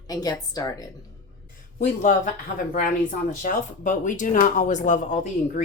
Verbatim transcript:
and get started. We love having brownies on the shelf, but we do not always love all the ingredients.